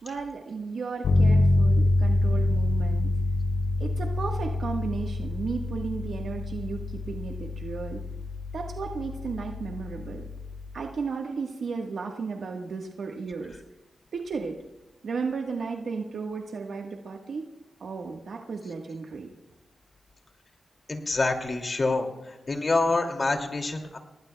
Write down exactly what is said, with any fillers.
Well, your careful, controlled movements. It's a perfect combination. Me pulling the energy, you keeping it it real. That's what makes the night memorable. I can already see us laughing about this for years. Picture it. Remember the night the introvert survived a party? Oh, that was legendary. Exactly, sure. In your imagination,